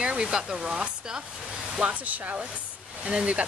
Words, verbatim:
Here we've got the raw stuff, lots of shallots, and then we've got